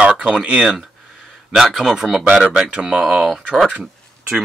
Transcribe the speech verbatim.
are coming in, not coming from a battery bank to my uh, charge